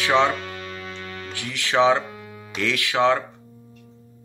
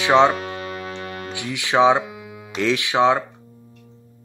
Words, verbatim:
sharp, G sharp, A sharp,